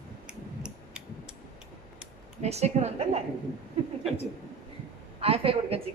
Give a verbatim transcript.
വിശക്കുന്നുണ്ടല്ലേ? ആയിഫൈ കൊടുക്കച്ചി.